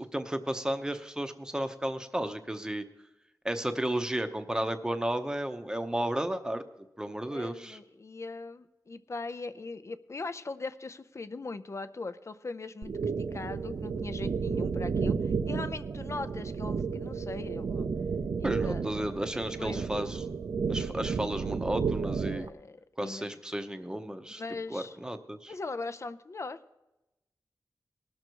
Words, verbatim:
o tempo foi passando e as pessoas começaram a ficar nostálgicas e essa trilogia comparada com a nova é, um, é uma obra de arte, por amor de Deus. E, uh, e, pá, e, e, eu acho que ele deve ter sofrido muito, o ator, porque ele foi mesmo muito criticado, que não tinha jeito nenhum para aquilo. E realmente tu notas que ele, que, não sei, ele... Mas ele, notas as cenas que ele faz, as, as falas monótonas e quase sem expressões nenhumas, mas, tipo, claro que notas. Mas ele agora está muito melhor.